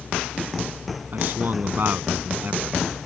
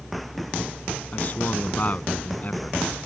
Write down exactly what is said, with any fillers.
I swung about with an effort.